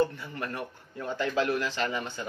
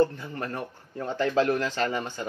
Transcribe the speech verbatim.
ng manok. Yung atay balunan sana masarap.